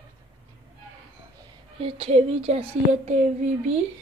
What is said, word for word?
ये छवी जैसी है तेवी भी।